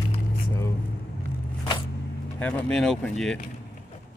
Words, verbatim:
So haven't been opened yet.